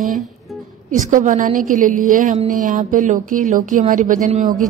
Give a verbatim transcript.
इसको बनाने के लिए लिए हमने यहाँ पे लौकी लौकी हमारी वजन में होगी